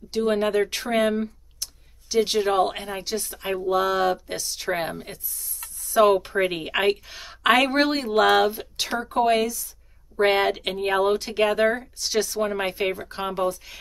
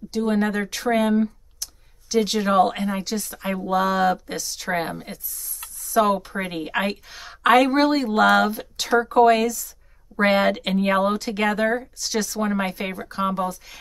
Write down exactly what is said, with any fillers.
do another trim digital, and I just, I love this trim. It's so pretty. I, I really love turquoise, red, and yellow together. It's just one of my favorite combos.